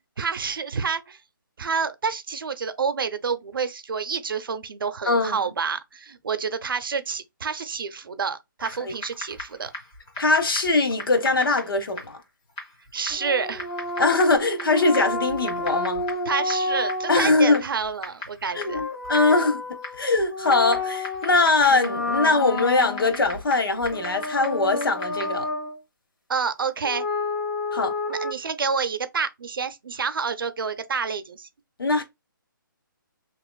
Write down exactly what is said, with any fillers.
它是它它，但是其实我觉得欧美的都不会说一直风评都很好吧，嗯、我觉得它是起它是起伏的，它风评是起伏的。他是一个加拿大歌手吗？是。他是贾斯汀比伯吗？他是，这太简单了，我感觉。嗯，好，那那我们两个转换，然后你来猜我想的这个。嗯 ，OK。好，那你先给我一个大，你先你想好了之后给我一个大类就行。那